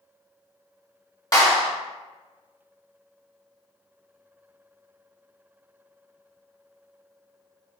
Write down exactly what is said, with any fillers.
(no speech)